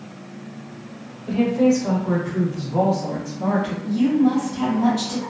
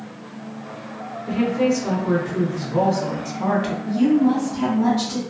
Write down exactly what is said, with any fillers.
It had faced awkward truths of all sorts far too. You must have much to